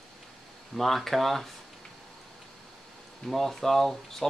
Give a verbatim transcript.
Markarth, Morthal,